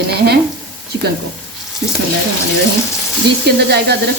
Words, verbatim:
लेने हैं चिकन को। बिस्मिल्लाहिर्रहमानिर्रहीम। जी इसके अंदर जाएगा अदरक